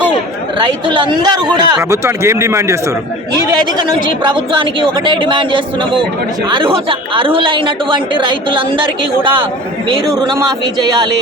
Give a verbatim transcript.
రైతులందరూ కూడా ప్రభుత్వానికి ఏం డిమాండ్ చేస్తారు? ఈ వేదిక నుంచి ప్రభుత్వానికి ఒకటే డిమాండ్ చేస్తున్నాము, అర్హత అర్హులైనటువంటి రైతులందరికీ కూడా మీరు రుణమాఫీ చేయాలి.